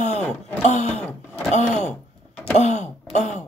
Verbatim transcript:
Oh, oh, oh, oh, oh.